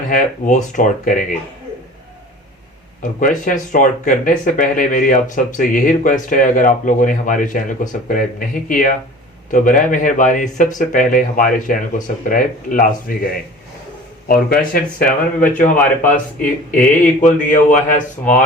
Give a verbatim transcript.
है वो सॉर्ट करेंगे। और क्वेश्चन सॉर्ट करने से पहले मेरी आप सबसे यही रिक्वेस्ट है, अगर आप लोगों ने हमारे चैनल को सब्सक्राइब नहीं किया तो बराए मेहरबानी सबसे पहले हमारे चैनल को सब्सक्राइब लाजमी करें। और क्वेश्चन सेवन में बच्चों हमारे पास ए इक्वल दिया हुआ है स्मॉल